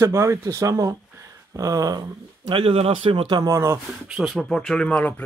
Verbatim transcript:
se bavite samo, ajde da nastavimo tamo ono što smo počeli malo pre.